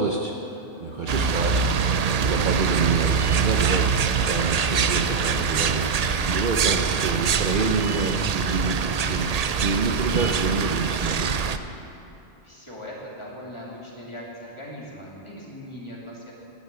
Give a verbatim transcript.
Я хочу спать, я погода меняется, я бывает настроение меняется, и напряжение. Все это довольно обычная реакция организма на изменение атмосферы.